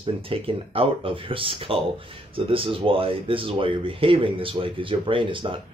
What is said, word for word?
been taken out of your skull. So this is why this is why you're behaving this way, because your brain is not